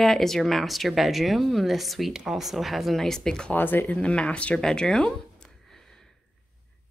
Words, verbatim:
is your master bedroom. And this suite also has a nice big closet in the master bedroom.